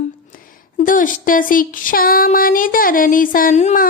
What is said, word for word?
దుష్ట శిక్షామణి ధరణి సన్మా